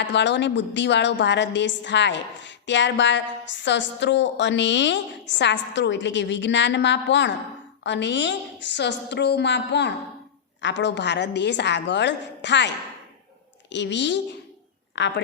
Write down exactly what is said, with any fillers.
વાળો અને બુદ્ધિવાળો ભારત દેશ થાય. ત્યારબાદ શસ્ત્રો અને શાસ્ત્રો એટલે કે વિજ્ઞાનમાં પણ અને શસ્ત્રોમાં પણ આપણો ભારત દેશ આગળ થાય એવી આપણે